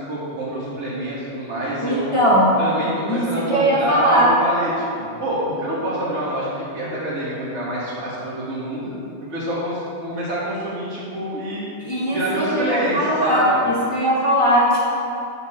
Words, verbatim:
tipo, compra os suplementos e tudo mais, e eu Então, também tô isso precisando que eu ia mudar, aí eu falar. falei, tipo: "Pô, por que eu não posso abrir uma loja aqui perto da academia pra ficar mais fácil pra todo mundo, e o pessoal cons começar a consumir, tipo, e ter as Isso minhas que eu ia experiências", falar, sabe. isso que eu ia falar.